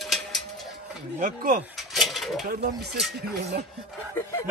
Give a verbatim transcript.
Yakko. Yukarıdan bir ses geliyor lan.